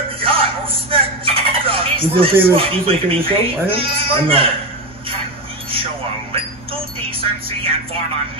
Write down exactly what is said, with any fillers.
Who's your favorite? Who's your favorite show? I heard. I'm not. Can we show a little decency and form a